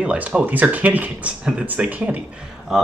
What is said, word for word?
realized, oh, these are candy canes, and it's a candy. Uh,